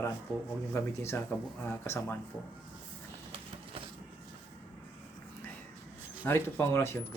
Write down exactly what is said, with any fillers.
po, huwag nyo gamitin sa uh, kasamaan po. Narito po ang orasyon po.